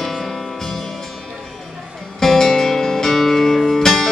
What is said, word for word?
(no speech)